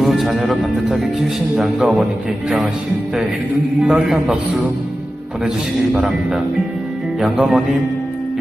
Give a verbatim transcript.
자녀를 반듯하게 키우신 양가 어머니께 입장하실 때 따뜻한 박수 보내주시기 바랍니다. 양가 어머님